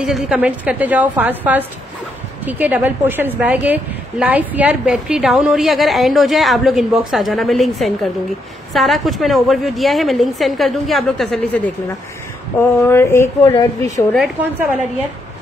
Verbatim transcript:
जल्दी कमेंट्स करते जाओ फास्ट फास्ट, ठीक है। डबल पोर्शंस बैग है। लाइफ यार बैटरी डाउन हो रही है, अगर एंड हो जाए आप लोग इनबॉक्स आ जाना, मैं लिंक सेंड कर दूंगी। सारा कुछ मैंने ओवरव्यू दिया है, मैं लिंक सेंड कर दूंगी, आप लोग तसल्ली से देख लेना। और एक वो रेड विशो, रेड कौन सा वाला डियर?